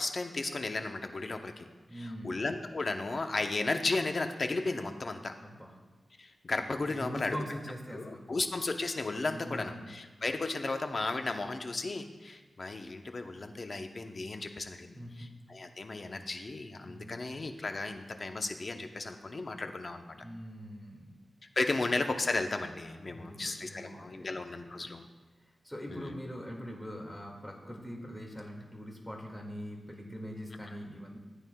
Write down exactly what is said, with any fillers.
First time తీసుకొని ఎళ్ళాననమాట గుడి లోపలికి. హ్మ్. ఒళ్ళంతా కూడాను ఆ ఎనర్జీ అనేది నాకు తగిలిపోయింది మొత్తం అంతా. అబ్బా! గర్భగుడి లోపల గూస్ బంప్స్ వచ్చేస్తాయి అడుగుపెట్టినప్పుడు అసలు. గూస్ బంప్స్ వచ్చేసినాయి ఒళ్ళంతా కూడాను. హ్మ్. బయటకొచ్చిన తర్వాత మా ఆవిడ నా మొహం చూసి, "బాయ్ ఏంటి బాయ్ ఒళ్ళంతా ఇలా అయిపోయింది" అని చెప్పేసని అడిగింది. హుహు. "అయ్ అదే మా ఎనర్జీ అందుకనే ఇట్లాగా ఇంత ఫేమస్ ఇది" అని చెప్పేసి అనుకోని మాట్లాడుకున్నామనమాట. హ్మ్. ప్రతి మూడు నెలలకు ఒకసారి ఎళ్తామండి మేము ఓకే. ఓకే. శ్రీశైలము ఇండియాలో ఉన్నన్ని రోజులు. సో, ఇప్పుడు హ్మ్. మీరు ఇప్పుడు ఇప్పుడు ఆహ్, ప్రకృతి ప్రదేశాలంటే టూరిస్ట్ స్పాట్‌లు కానీ, పిల్గ్రిమేజెస్ కానీ ఇవన్నీ